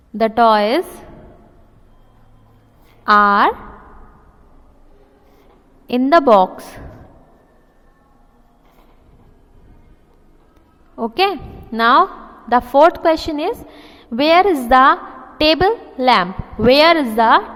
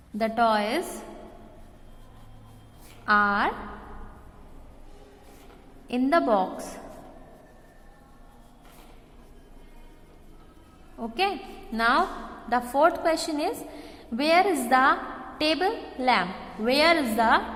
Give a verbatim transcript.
The toys are in the box. Okay. Now the fourth question is, where is the table lamp? Where is the